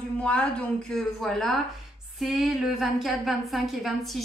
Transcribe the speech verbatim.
du mois, donc euh, voilà, c'est le vingt-quatre, vingt-cinq et vingt-six